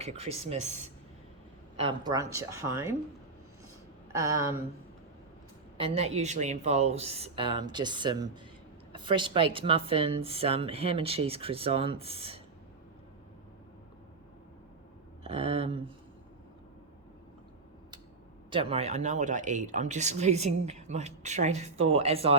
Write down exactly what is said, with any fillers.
a Christmas um, brunch at home. Um, and that usually involves um, just some fresh baked muffins, some ham and cheese croissants, um, don't worry, I know what I eat. I'm just losing my train of thought as I